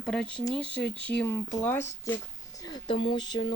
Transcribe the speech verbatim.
прочніше, ніж пластик, тому що, ну,